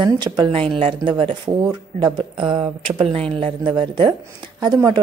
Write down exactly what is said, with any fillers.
Triple நைன்லேருந்து வருது four double triple நைன்லேருந்து வருது. அது மட்டும்